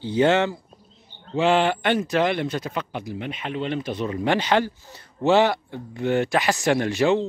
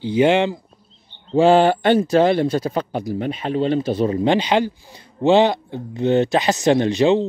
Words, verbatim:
أيام وأنت لم تتفقد المنحل ولم تزور المنحل وتحسن الجو